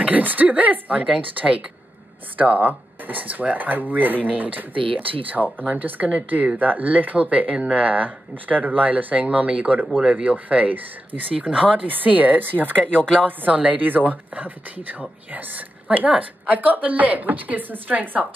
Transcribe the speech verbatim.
I'm going to do this. I'm going to take Star. This is where I really need the T-top, and I'm just going to do that little bit in there. Instead of Lila saying, Mummy, you got it all over your face. You see, you can hardly see it. You have to get your glasses on, ladies, or have a T-top. Yes, like that. I've got the lip, which gives some strength up